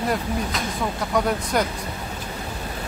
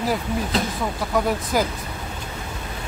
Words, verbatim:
neuf mille six cent quatre-vingt-sept